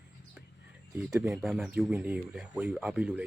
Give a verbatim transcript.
ဒီတစ်ပင်ပန်းပန်းပြူးပင်လေးကိုလည်းဝယ်ယူအားပေးလို့